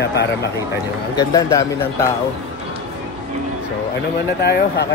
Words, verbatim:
para makita nyo. Ang ganda, ang dami ng tao. So, ano muna tayo?